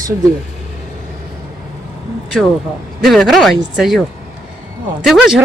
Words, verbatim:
Сюди. Нічого. Диви, грається, Юр. Ти хочеш